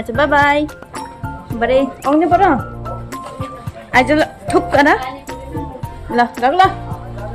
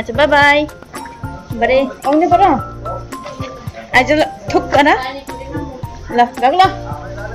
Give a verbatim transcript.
अच्छा bye bye बरे आउने पर्यो आज थुक्क न ल ल ल